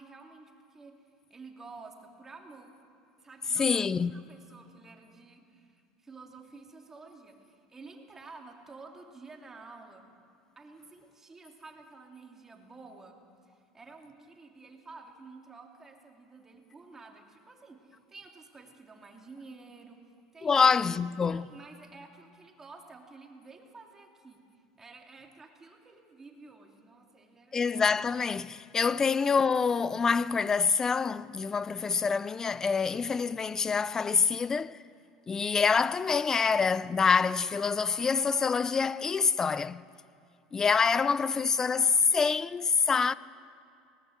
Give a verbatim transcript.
realmente porque ele gosta, por amor, sabe? Sim. Nosso professor, que ele era de filosofia e sociologia, ele entrava todo dia na aula, a gente sentia, sabe, aquela energia boa. Era um querido, e ele falava que não troca essa vida dele por nada. Tipo assim, tem outras coisas que dão mais dinheiro. Tem Lógico. Coisas, mas é aquilo que ele gosta, é o que ele veio fazer aqui. É, é para aquilo que ele vive hoje. Nossa, ele era... Exatamente. Eu tenho uma recordação de uma professora minha, é, infelizmente é falecida, e ela também era da área de filosofia, sociologia e história. E ela era uma professora sensacional.